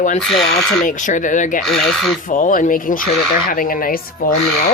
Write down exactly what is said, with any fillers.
once in a while to make sure that they're getting nice and full and making sure that they're having a nice full meal.